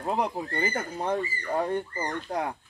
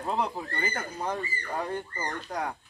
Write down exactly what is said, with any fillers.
Roba culturita como ha visto ahorita